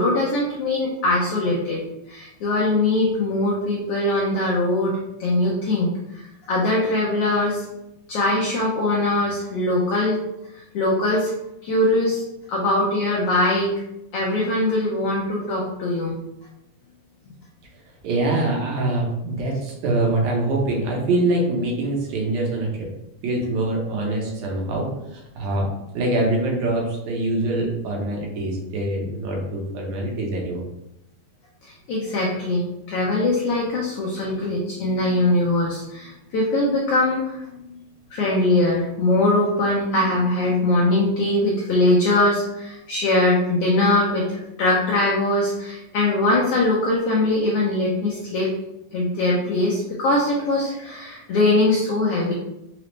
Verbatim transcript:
Solo doesn't mean isolated. You'll meet more people on the road than you think. Other travelers, chai shop owners, local locals curious about your bike. Everyone will want to talk to you. Yeah, uh, that's uh, what I'm hoping. I feel like meeting strangers on a trip feels more honest somehow. Uh, like everyone drops the usual formalities. They do not do formalities anymore. Exactly. Travel is like a social glitch in the universe. People become friendlier, more open. I have had morning tea with villagers, shared dinner with truck drivers, and once a local family even let me sleep at their place because it was raining so heavy.